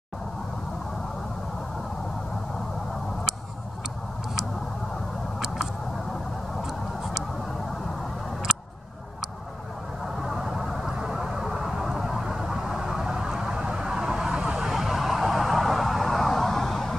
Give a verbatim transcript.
(no speech)